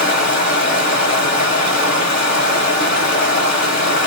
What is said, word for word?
(no speech)